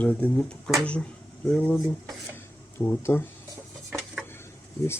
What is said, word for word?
Всередині покажу приладу. Тут є